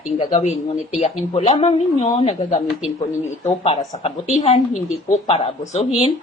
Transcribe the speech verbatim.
ating gagawin. Ngunit tiyakin po lamang ninyo na gagamitin po ninyo ito para sa kabutihan, hindi po para abusuhin